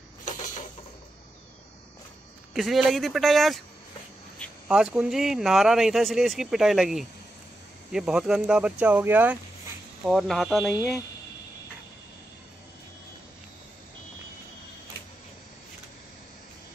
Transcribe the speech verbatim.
किस लिए लगी थी पिटाई आज? आज कुंजी नहा नहीं था इसलिए इसकी पिटाई लगी। ये बहुत गंदा बच्चा हो गया है और नहाता नहीं है।